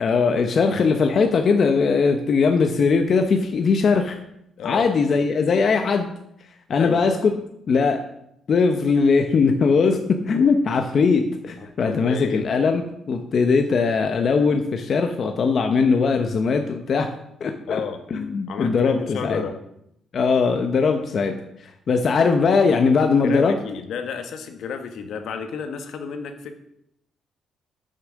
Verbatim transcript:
اه الشرخ اللي في الحيطه كده، آه، جنب السرير كده في في في شرخ اه. عادي زي زي اي حد. انا بقى ايوه. اسكت؟ لا، طفل لان بص عفريت. رحت ماسك اوكي. القلم وابتديت الون في الشرخ واطلع منه بقى رسومات وبتاع. اه، عملت منه اتضربت ساعتها. شجرة. اه اتضربت ساعتها. بس عارف بقى يعني بعد ما اتضربت. جرافيتي ده ده اساس الجرافيتي ده، بعد كده الناس خدوا منك فكرة.